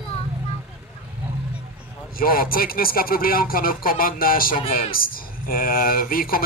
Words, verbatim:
Ja, tekniska problem kan uppkomma när som helst. Eh, vi kommer